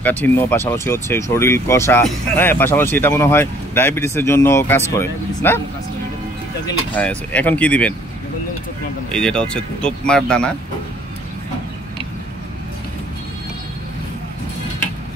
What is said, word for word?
কাঠিন্য, পাশাপাশি হচ্ছে শরীর কষা, হ্যাঁ, পাশাপাশি এটা মনে হয় ডায়াবেটিসের জন্য কাজ করে না? হ্যাঁ, এখন কি দিবেন? এই যেটা হচ্ছে তোপমার দানা।